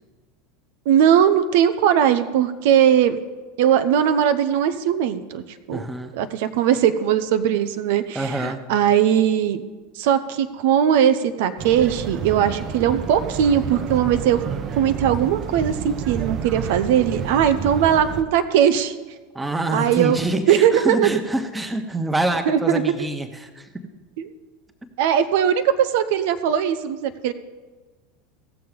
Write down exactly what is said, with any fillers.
Não, não tenho coragem, porque eu, meu namorado ele não é ciumento, tipo, Aham, eu até já conversei com você sobre isso, né? aham, Aí, só que com esse Takeshi, eu acho que ele é um pouquinho, porque uma vez eu comentei alguma coisa assim que ele não queria fazer, ele, ah, então vai lá com o Takeshi. Ah, Aí eu, entendi. Vai lá com as tuas amiguinhas. é, e foi a única pessoa que ele já falou isso, não sei porque